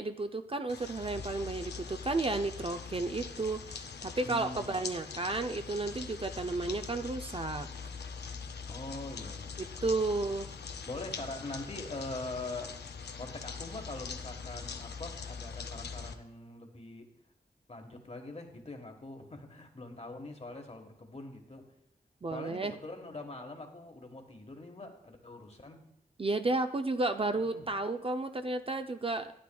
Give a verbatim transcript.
dibutuhkan unsur hara yang paling banyak dibutuhkan ya nitrogen itu. Tapi kalau kebanyakan itu nanti juga tanamannya kan rusak. Oh iya. Itu boleh saran nanti eh, kontak aku Mbak kalau misalkan apa ada ada saran-saran yang lebih lanjut lagi deh gitu yang aku belum tahu nih soalnya soal berkebun gitu. Boleh. Soalnya kebetulan udah malam aku udah mau tidur nih Mbak, ada urusan. Iya deh, aku juga baru tahu kamu ternyata juga